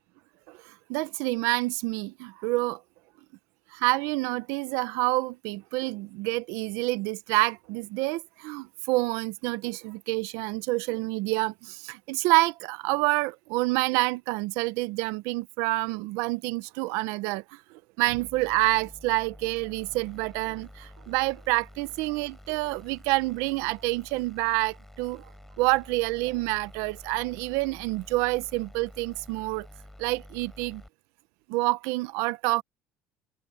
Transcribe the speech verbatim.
That reminds me, Ro- have you noticed how people get easily distracted these days? Phones, notifications, social media. It's like our own mind and consult is jumping from one things to another. Mindful acts like a reset button. By practicing it, uh, we can bring attention back to what really matters and even enjoy simple things more like eating, walking, or talking.